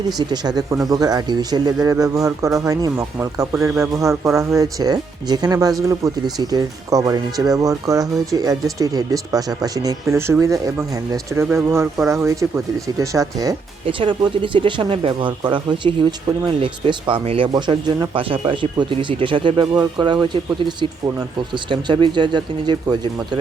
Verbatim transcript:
সিটের সাথে কোনো প্রকার আর্টিফিশিয়াল লেদারের ব্যবহার করা হয়নি, মখমল কাপড়ের ব্যবহার করা হয়েছে। যেখানে বাসগুলো প্রতিটি সিটের কভারের নিচে ব্যবহার করা হয়েছে অ্যাডজাস্টেড হেডরেস্ট, পাশাপাশি নেক পিলোর সুবিধা এবং হ্যান্ডরেস্টেরও ব্যবহার করা হয়েছে প্রতিটি সিটের সাথে। এছাড়া প্রতিটি সিটের সামনে ব্যবহার করা হয়েছে হিউজ পরিমাণ লেগ স্পেস পা মেলে বসার জন্য। পাশাপাশি প্রতিটি সিটের সাথে ব্যবহার করা হয়েছে প্রতিটি seat phone on four system চাবি, যা যাতে নিজের প্রয়োজন মতো